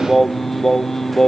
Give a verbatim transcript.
Bom, bom, bom.